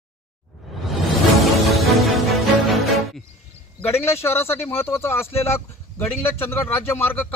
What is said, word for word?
गडिंग्लज शहरासाठी महत्त्वाचा असलेला गडिंग्लज चंदगड राज्य मार्ग